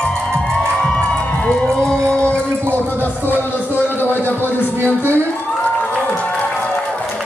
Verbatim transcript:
О, неплохо, достойно, достойно. Давайте аплодисменты.